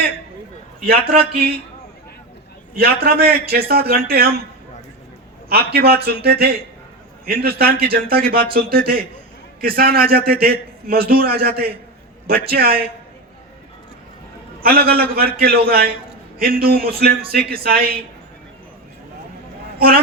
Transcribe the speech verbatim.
यात्रा की यात्रा में छह सात घंटे हम आपकी बात सुनते थे, हिंदुस्तान की जनता की बात सुनते थे। किसान आ जाते थे, मजदूर आ जाते, बच्चे आए, अलग अलग वर्ग के लोग आए, हिंदू, मुस्लिम, सिख, ईसाई,